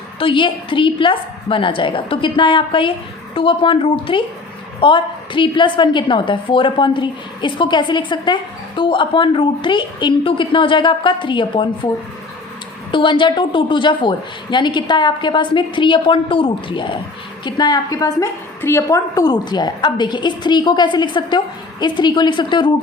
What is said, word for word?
तो ये three plus one आ जाएगा। तो कितना है आपका ये टू अपॉन रूट थ्री, और थ्री प्लस वन कितना होता है फोर अपॉन थ्री। इसको कैसे लिख सकते हैं, two upon root three into कितना हो जाएगा आपका three upon four. To one जा टू, टू टू जा फोर, यानी कितना है आपके पास में three upon two root three आया है। कितना है आपके पास में three upon two root three आया। अब देखिए इस थ्री को कैसे लिख सकते हो, इस थ्री को लिख सकते हो रूट